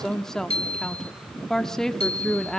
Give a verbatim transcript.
own self encounter, far safer through an